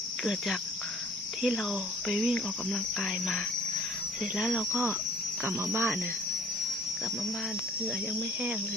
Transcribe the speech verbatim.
เกิดจากที่เราไปวิ่งออกกำลังกายมาเสร็จแล้วเราก็กลับมาบ้านเนี่ยกลับมาบ้านเหงื่อยังไม่แห้งเลย